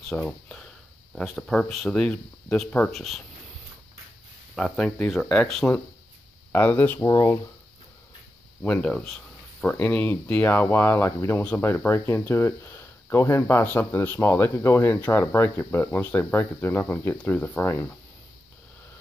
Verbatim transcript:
So that's the purpose of these this purchase. I think these are excellent, out of this world windows for any D I Y. Like if you don't want somebody to break into it, go ahead and buy something that's small. They could go ahead and try to break it, but once they break it, they're not going to get through the frame.